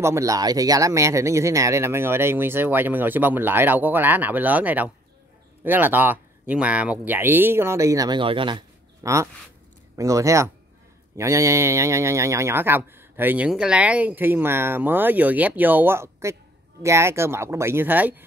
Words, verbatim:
bông bình lợi. Thì ra lá me thì nó như thế nào đây nè mọi người, đây Nguyên sẽ quay cho mọi người. Chứ bông bình lợi đâu có cái lá nào bên lớn đây đâu, rất là to, nhưng mà một dãy của nó đi nè mọi người coi nè, đó mọi người thấy không, nhỏ nhỏ nhỏ nhỏ nhỏ nhỏ nhỏ, nhỏ không. Thì những cái lá khi mà mới vừa ghép vô á, cái ra cái cơ một nó bị như thế.